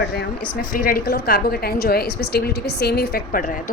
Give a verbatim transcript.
पड़ रहे हैं हम, इसमें फ्री रेडिकल और कार्बोकेटाइन जो है इस पर स्टेबिलिटी पे सेम ही इफेक्ट पड़ रहा है। तो